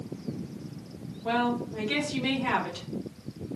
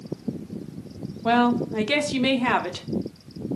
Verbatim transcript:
Well, I guess you may have it.